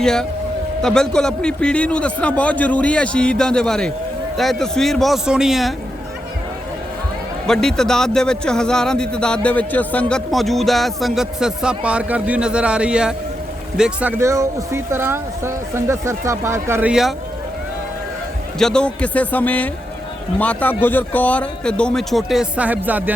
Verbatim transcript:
ਤਾਂ ਬਿਲਕੁਲ ਆਪਣੀ ਪੀੜ੍ਹੀ ਨੂੰ ਦੱਸਣਾ ਬਹੁਤ ਜ਼ਰੂਰੀ ਹੈ ਸ਼ਹੀਦਾਂ ਦੇ ਬਾਰੇ। ਤਾਂ ਇਹ ਤਸਵੀਰ ਬਹੁਤ ਸੋਹਣੀ ਹੈ, ਵੱਡੀ ਤਾਦਾਦ ਦੇ ਵਿੱਚ, ਹਜ਼ਾਰਾਂ ਦੀ ਤਾਦਾਦ ਦੇ ਵਿੱਚ ਸੰਗਤ ਮੌਜੂਦ ਹੈ। ਸੰਗਤ ਸਰਸਾ ਪਾਰ ਕਰਦੀ ਹੋਈ ਨਜ਼ਰ ਆ ਰਹੀ ਹੈ, ਦੇਖ ਸਕਦੇ ਹੋ। ਉसी ਤਰ੍ਹਾਂ ਸੰਗਤ ਸਰਸਾ ਪਾਰ ਕਰ ਰਹੀ ਆ। ਜਦੋਂ ਕਿਸੇ ਸਮੇਂ ਮਾਤਾ ਗੁਜਰ ਕੌਰ ਤੇ ਦੋਵੇਂ ਛੋਟੇ ਸਾਹਿਬਜ਼ਾਦਿਆਂ